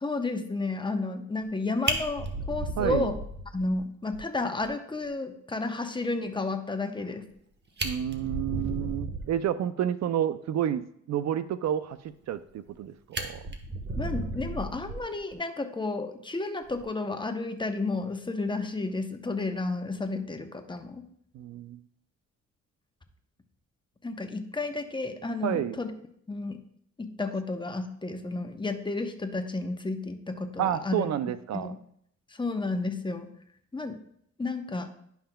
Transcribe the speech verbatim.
そうですね。あの、なんか山のコースはい。うを、あの、まあ、ただ歩くから走るに変わっただけです。ーん。え、じゃあ本当にその、すごい上りとかを走っちゃうっていうことですか？まあ、でもあんまりなんかこう、急なところは歩いたりもするらしいです。トレランされてる方も。うーん。なんか一回だけ、あの、はい。トレ、うん、行ったことがあって、その、やってる人たちについて行ったことあ、はあるんそうなんですか。ですけど、そうなんですよ。まあ、なんか、